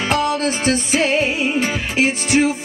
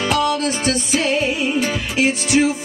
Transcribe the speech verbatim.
all this to say, it's true.